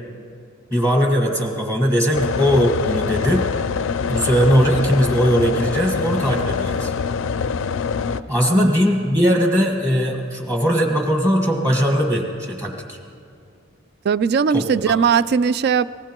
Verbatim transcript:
bir varlık yaratsam kafamda, desem ki o bunu dedi. Bu sefer ne olacak? İkimiz de oy oraya gireceğiz, onu takip edeceğiz. Aslında din bir yerde de e, şu aforoz etme konusunda da çok başarılı bir şey, taktik. Tabii canım, çok işte cemaatini şey yap